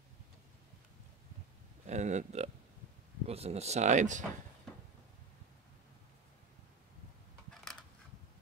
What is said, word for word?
And it goes in the sides.